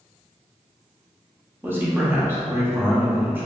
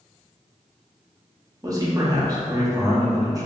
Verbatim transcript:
Was he perhaps very fond of little